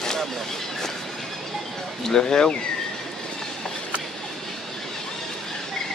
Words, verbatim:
Le heo.